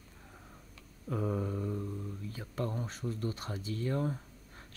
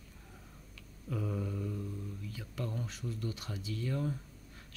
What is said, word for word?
Il euh, n'y a pas grand chose d'autre à dire.